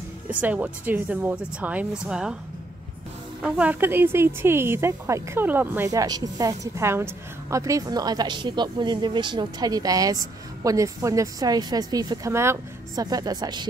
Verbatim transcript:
You'll say what to do with them all the time as well. Oh wow, look at these E Ts. They're quite cool, aren't they? They're actually thirty pounds. I believe or not, I've actually got one of the original teddy bears when the when the very first FIFA come out. So I bet that's actually